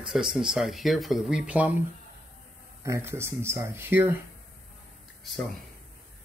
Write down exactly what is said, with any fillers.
Access inside here for the V-plumb. Access inside here. So